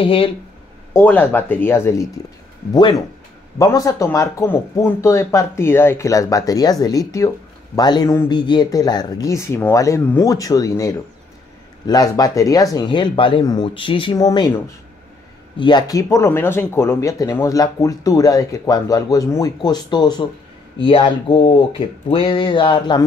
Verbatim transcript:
gel o las baterías de litio. Bueno, vamos a tomar como punto de partida de que las baterías de litio valen un billete larguísimo, valen mucho dinero. Las baterías en gel valen muchísimo menos. Y aquí, por lo menos en Colombia, tenemos la cultura de que cuando algo es muy costoso y algo que puede dar la